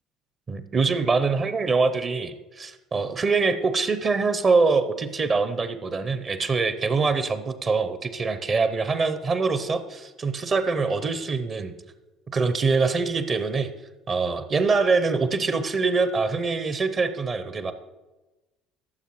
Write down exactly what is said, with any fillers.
음, 요즘 많은 한국 영화들이 어, 흥행에 꼭 실패해서 오티티에 나온다기보다는 애초에 개봉하기 전부터 오티티랑 계약을 하면, 함으로써 좀 투자금을 얻을 수 있는 그런 기회가 생기기 때문에 어, 옛날에는 오티티로 풀리면 아, 흥행이 실패했구나 이렇게 막